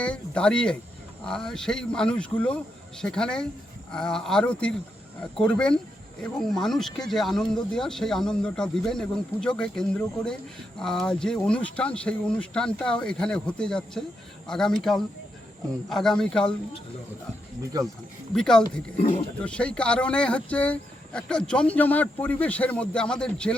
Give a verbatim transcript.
দাঁড়িয়ে সেই মানুষগুলো সেখানে আরতির করবেন এবং মানুষকে যে আনন্দ দেওয়ার সেই আনন্দটা দিবেন এবং পুজোকে কেন্দ্র করে যে অনুষ্ঠান সেই অনুষ্ঠানটা এখানে হতে যাচ্ছে আগামীকাল আগামীকাল বিকাল বিকাল থেকে। তো সেই কারণে হচ্ছে একটা জমজমাট পরিবেশের মধ্যে আমাদের জেলা